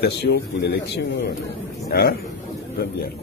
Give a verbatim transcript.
Pour l'élection, hein? Très bien.